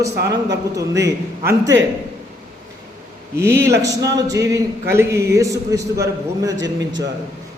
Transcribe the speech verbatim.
స్థానం దక్కుతుంది. అంతే. ఈ లక్షణాలు జీవి కలిగి యేసుక్రీస్తు గారు భూమి మీద జన్మించారు.